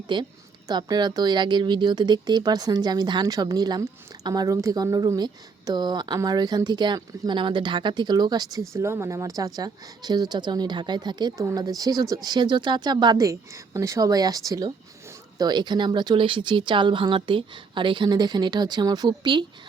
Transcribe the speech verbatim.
তো আপনারা তো এর আগের ভিডিওতে দেখতেই পারছেন যে আমি ধান সব নিলাম আমার রুম থেকে অন্য রুমে। তো আমার ওইখান থেকে মানে আমাদের ঢাকা থেকে লোক আসছিল, মানে আমার চাচা সেজো চাচা, উনি ঢাকায় থাকে। তো ওনাদের সেজো সেজো চাচা বাদে মানে সবাই আসছিল। তো এখানে আমরা চলে এসেছি চাল ভাঙাতে। আর এখানে দেখেন এটা হচ্ছে আমার ফুপ্পি